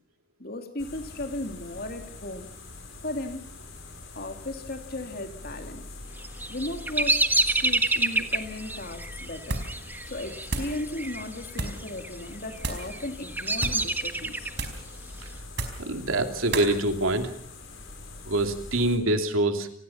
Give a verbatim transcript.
Those people struggle more at home. For them, office structure help balance. Remote work suits independent tasks better. So experience is not the same for everyone. That's often ignored in discussions. That's a very true point because team based roles